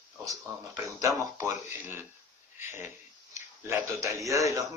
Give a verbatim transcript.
o, o nos preguntamos por el, eh, la totalidad de los